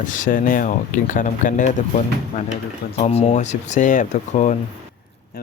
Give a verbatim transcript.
แชนแนลกินข้าวนำกันเด้อทุกคนมาเด้อทุกคนหอมหมูสิบแซ่บทุกคน